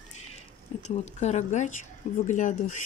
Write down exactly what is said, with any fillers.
Это вот карагач выглядывает.